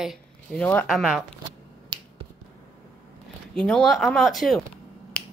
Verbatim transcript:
Hey, you know what? I'm out. You know what? I'm out too.